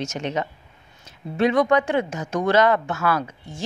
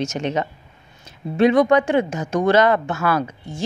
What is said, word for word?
चलेगा। बिल्वपत्र, धतूरा, भांग